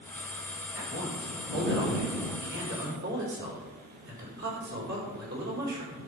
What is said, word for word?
Once, hold it on, hand on, hold itself, and to puff itself up like a little mushroom.